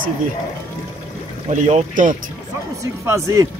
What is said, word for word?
Se vê. Olha aí, olha o tanto. Eu só consigo fazer